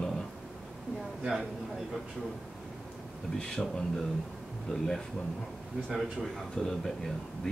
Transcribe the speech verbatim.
Uh, yeah, yeah, he, he got through. A bit sharp on the the left one. Just never threw it up. Further back, yeah.